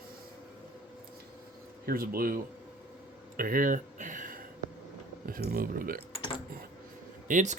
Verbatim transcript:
Here's a blue right here. If we move it a bit, it's